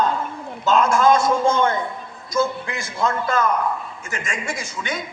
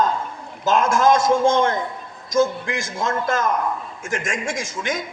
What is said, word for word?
বাধা সময় চব্বিশ ঘন্টা, এতে দেখবে কি শুনি?